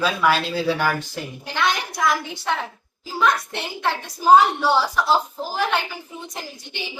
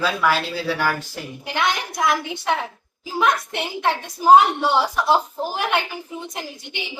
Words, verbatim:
Well, my name is Anand Singh. And I am Janvi Sir. You must think that the small loss of overripened fruits and vegetables